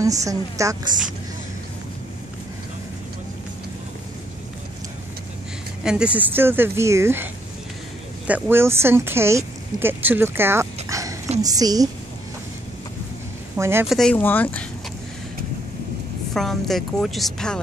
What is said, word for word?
and ducks. And this is still the view that Wills and Kate get to look out and see whenever they want from their gorgeous palace.